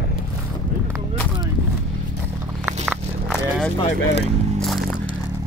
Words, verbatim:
Maybe from this angle. Yeah, that's probably better.